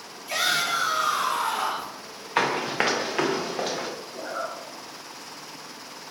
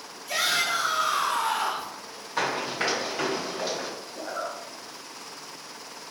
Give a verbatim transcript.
(no speech)